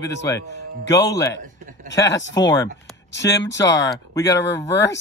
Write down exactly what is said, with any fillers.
This way. Golett, Castform, Chimchar. We got a reverse